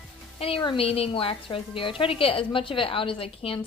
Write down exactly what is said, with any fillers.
any remaining wax residue. I try to get as much of it out as I can